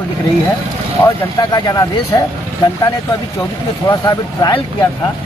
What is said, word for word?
दिख रही है और जनता का जनादेश है। जनता ने तो अभी चौबीस में थोड़ा सा अभी ट्रायल किया था।